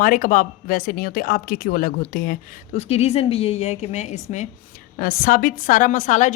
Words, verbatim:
हमारे कबाब वैसे नहीं होते, आपके क्यों अलग होते हैं। तो उसकी रीज़न भी यही है कि मैं इसमें साबित सारा मसाला